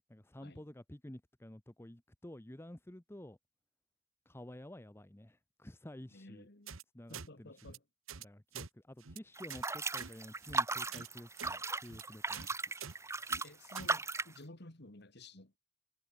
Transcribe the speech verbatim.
なんかはい。散歩とかピクニックとかのとこ行くと、油断すると、川屋はやばいね。臭いし、えつながってるし。ー だから気をつけて。あとティッシュを持ってったりとかいうのを常に警戒するっていうのは修学旅行の時。え、その地元の人もみんなティッシュの